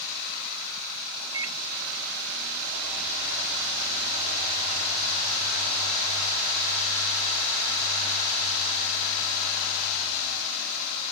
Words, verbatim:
(no speech)